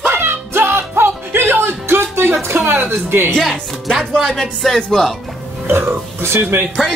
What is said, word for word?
Dog Pope, you're the only good thing that's come out of this game. Yes, that's what I meant to say as well. Excuse me. Praise